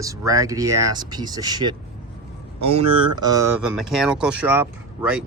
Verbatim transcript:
This raggedy ass piece of shit owner of a mechanical shop right